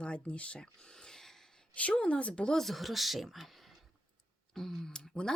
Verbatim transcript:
ладніше. Що у нас було з грошима? У нас